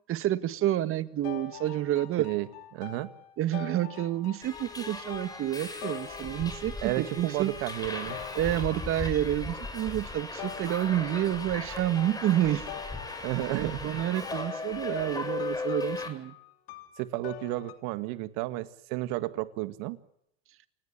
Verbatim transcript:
terceira pessoa, né, do, só de um jogador. Sei, aham. Uhum. Eu jogava aquilo, não sei por que eu gostava daquilo, é foda, assim, não sei por que. Era tipo o modo carreira, né? É, modo carreira, eu não sei por que eu gostava, porque se eu pegar hoje em dia eu vou achar muito ruim. Quando eu era criança eu adorava, eu adorava essa jogar isso mesmo. Você falou que joga com um amigo e tal, mas você não joga Pro Clubs, não?